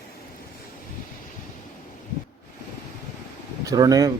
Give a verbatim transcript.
చూడండి